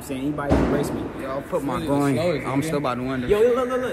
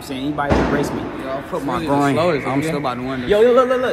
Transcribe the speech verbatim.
saying anybody embrace me. Yo, I'll put my groin. I'm still about to win this. Yo, yo, look, look, look.